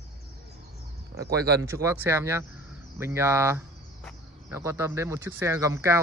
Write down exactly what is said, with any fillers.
Quay gần cho các bác xem nhá. Mình uh, đã quan tâm đến một chiếc xe gầm cao